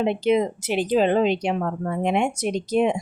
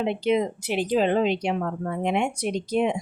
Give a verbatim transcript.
ഇടയ്ക്ക് ചെടിക്ക് വെള്ളം ഒഴിക്കാൻ മറന്നു. അങ്ങനെ ചെടിക്ക്